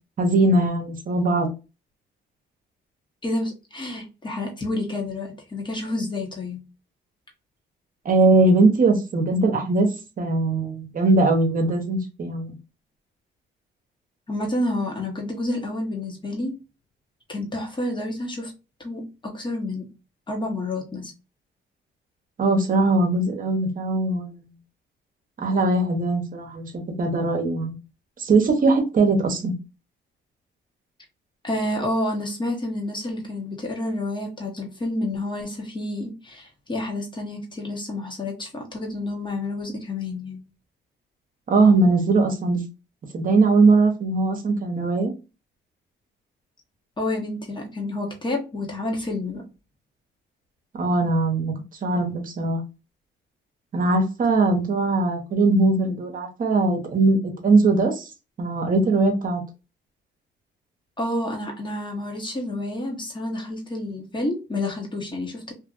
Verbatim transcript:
حزينة يعني صعوبة. ايه ده بس؟ ده حرقتيهولي كده دلوقتي، انا كده اشوفه ازاي طيب؟ آه يا بنتي، بس بجد الأحداث آه جامدة أوي، بجد لازم تشوفيها. عامة هو انا بجد الجزء الاول بالنسبة لي كان تحفة لدرجة انا شفته اكتر من اربع مرات مثلا. اه بصراحة هو الجزء الأول بتاعه أحلى واحد يعني، بصراحة أنا شايفة كده، ده رأيي يعني. بس لسه في واحد تالت أصلا. اه آه، انا سمعت من الناس اللي كانت بتقرا الرواية بتاعة الفيلم ان هو لسه في في احداث تانية كتير لسه ما حصلتش، فاعتقد ان هم يعملوا جزء كمان يعني. اه هما نزلوا أصلا، بس صدقيني أول مرة أعرف إن هو أصلا كان رواية. اه يا بنتي، لا كان هو كتاب واتعمل فيلم بقى. اه أنا ما كنتش أعرف ده بصراحة. أنا عارفة بتوع كولين هوفر دول، عارفة It End- It Ends With Us، أنا قريت الرواية بتاعته. اه انا انا ما قريتش الرواية، بس انا دخلت الفيلم، ما دخلتوش يعني، شفت